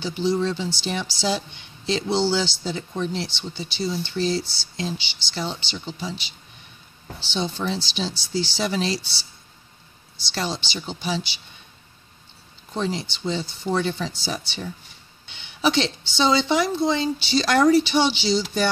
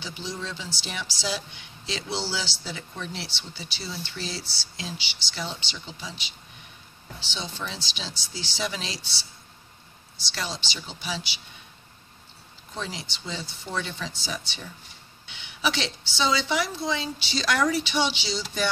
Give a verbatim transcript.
the blue ribbon stamp set, it will list that it coordinates with the two and three eighths inch scallop circle punch. So for instance, the seven eighths scallop circle punch coordinates with four different sets here. Okay, so if I'm going to, I already told you that